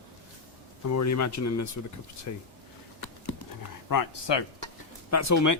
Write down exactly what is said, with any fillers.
I'm already imagining this with a cup of tea. Anyway, right, so that's all mixed.